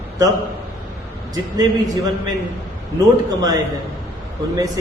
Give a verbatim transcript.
तब जितने भी जीवन में नोट कमाए हैं उनमें से